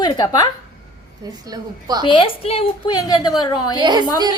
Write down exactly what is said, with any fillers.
இருக்காப்பா பேஸ்ட்ல உப்பா பேஸ்ட்ல உப்பு எங்க இருந்து வரும்?